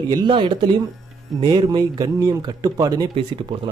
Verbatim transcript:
எல்லா இடத்துலையும் நேர்மை, கண்ணியம், கட்டுப்பாடுனே பேசிட்டு போறதுனால